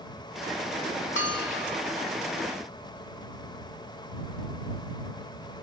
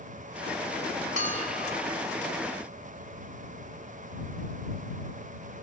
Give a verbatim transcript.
(no speech)